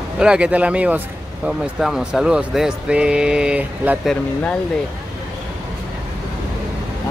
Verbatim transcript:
Hola, ¿qué tal amigos? ¿Cómo estamos? Saludos desde la terminal de